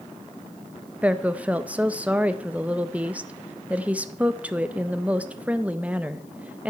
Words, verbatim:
Ferko felt so sorry for the little beast that he spoke to it in the most friendly manner,